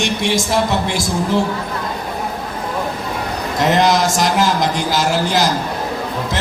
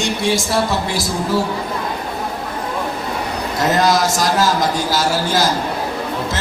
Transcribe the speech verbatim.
Piyesta pag may sunog. Kaya sana maging aral yan.